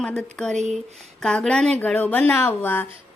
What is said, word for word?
મદદ કરી કાગડાને ગળો બનાવવા